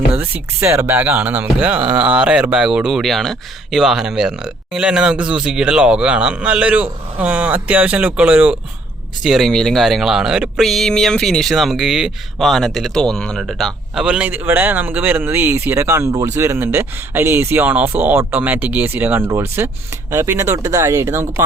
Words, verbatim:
വരുന്നത് six air ബാഗാണ്. നമുക്ക് ആറ് എയർ ബാഗോട് കൂടിയാണ് ഈ വാഹനം വരുന്നത്. ഇതിൽ തന്നെ നമുക്ക് സുസുക്കിയുടെ ലോഗോ കാണാം. നല്ലൊരു അത്യാവശ്യം ലുക്കുള്ളൊരു സ്റ്റിയറിംഗ് വീലും കാര്യങ്ങളാണ്. ഒരു പ്രീമിയം ഫിനിഷ് നമുക്ക് ഈ വാഹനത്തിൽ തോന്നുന്നുണ്ട് കേട്ടോ. അതുപോലെ തന്നെ ഇത് ഇവിടെ നമുക്ക് വരുന്നത് എ സിയുടെ കൺട്രോൾസ് വരുന്നുണ്ട്. അതിൽ A C on of, automatic A സിയുടെ കൺട്രോൾസ്. പിന്നെ തൊട്ട് താഴെയായിട്ട് നമുക്ക്